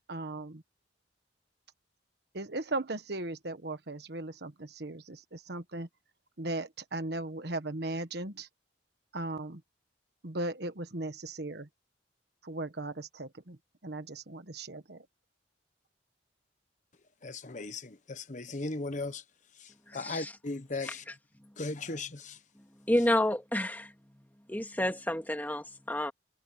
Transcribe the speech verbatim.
Um, it's, it's something serious. That warfare is really something serious. It's, it's something that I never would have imagined, um, but it was necessary for where God has taken me, and I just wanted to share that. That's amazing. That's amazing. Anyone else? I, I believe that. Go ahead, Tricia. You know, you said something else. Um,